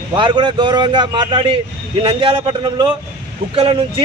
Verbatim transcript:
వారు కూడా గౌరవంగా మాట్లాడి ఈ నంద్యాల పట్టణంలో కుక్కల నుంచి